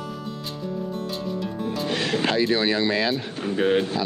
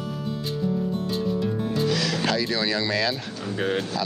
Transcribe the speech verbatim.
How you doing, young man? I'm good. I'm